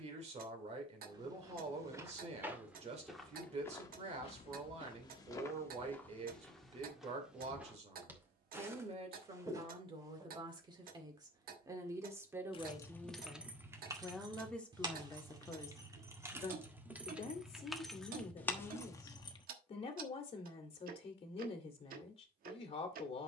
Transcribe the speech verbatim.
Peter saw right in a little hollow in the sand with just a few bits of grass for a lining, four white eggs with big dark blotches on them. Anne emerged from the barn door with a basket of eggs, and Alida sped away to meet her. Well, love is blind, I suppose, but it doesn't seem to me that one is. There never was a man so taken in at his marriage. He hopped along.